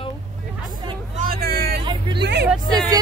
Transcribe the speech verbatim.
Vloggers! I really